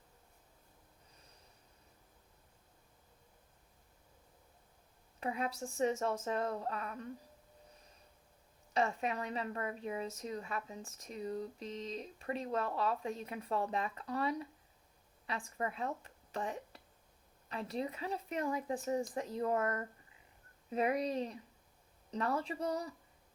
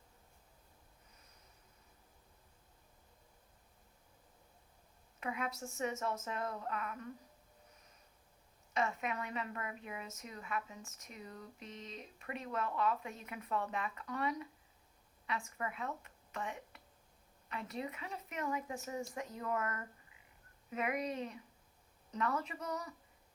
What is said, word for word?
Perhaps this is also um, a family member of yours who happens to be pretty well off that you can fall back on, ask for help, but I do kind of feel like this is that you are very knowledgeable